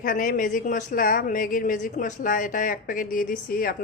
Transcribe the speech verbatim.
এখানে ম্যাজিক মশলা, ম্যাগির ম্যাজিক মশলা, এটা এক প্যাকেট দিয়ে দিছি।